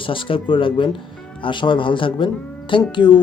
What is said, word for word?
Subscribe করে রাখবেন আর সবাই ভালো থাকবেন। Thank you.